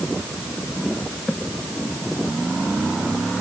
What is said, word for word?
(no speech)